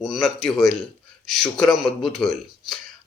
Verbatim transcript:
उन्नती होईल, शुक्र मजबूत होईल